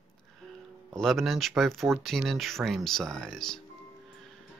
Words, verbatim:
eleven inch by fourteen inch frame size.